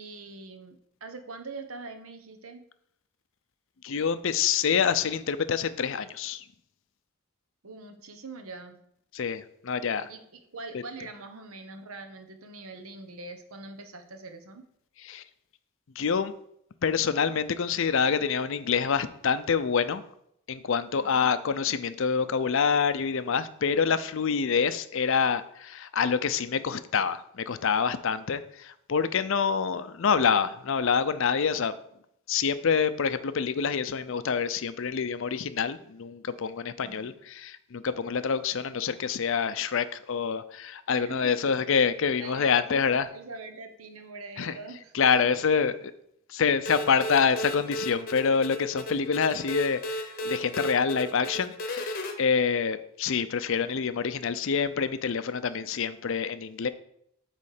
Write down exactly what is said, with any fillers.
¿Y hace cuánto ya estás ahí, me dijiste? Yo empecé a ser intérprete hace tres años. Uh, muchísimo ya. Sí, no, ya. ¿Y, y cuál, cuál era más o menos realmente tu nivel de inglés cuando empezaste a hacer eso? Yo personalmente consideraba que tenía un inglés bastante bueno en cuanto a conocimiento de vocabulario y demás, pero la fluidez era algo que sí me costaba, me costaba bastante, porque no, no hablaba, no hablaba con nadie, o sea, siempre, por ejemplo, películas y eso a mí me gusta ver siempre en el idioma original, nunca pongo en español, nunca pongo la traducción, a no ser que sea Shrek o alguno de esos que, que vimos de antes, ¿verdad? Vamos a ver latino por ahí todo. Claro, ese se, se aparta a esa condición, pero lo que son películas así de, de gente real, live action, eh, sí, prefiero en el idioma original siempre, mi teléfono también siempre en inglés.